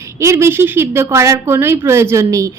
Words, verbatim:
এর বেশি সিদ্ধ করার কোনোই প্রয়োজন নেই।